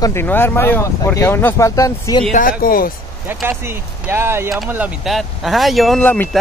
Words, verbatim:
Continuar, Mario, Vamos, porque aún nos faltan cien, cien tacos. tacos. Ya casi, ya llevamos la mitad. Ajá, llevamos la mitad.